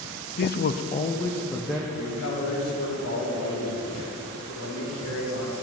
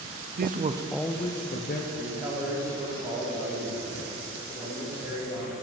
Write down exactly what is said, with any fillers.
This was always the best thing. Nowadays, we're called, you know, these uh, social media carry on.